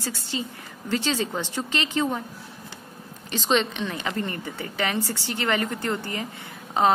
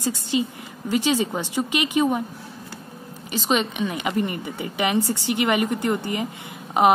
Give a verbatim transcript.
Sixty which is equal to के Q one. इसको एक, नहीं अभी नहीं देते, टेन सिक्सटी की वैल्यू कितनी होती है,